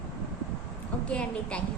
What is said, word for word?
Okay అండి, thank you.